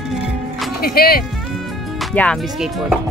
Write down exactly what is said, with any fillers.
Yan, biscuit board.